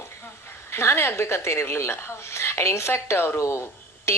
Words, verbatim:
ನಾನೇ ಆಗ್ಬೇಕಂತ ಏನಿರ್ಲಿಲ್ಲ. And in fact ಅವರು